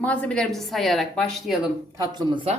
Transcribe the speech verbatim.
Malzemelerimizi sayarak başlayalım tatlımıza.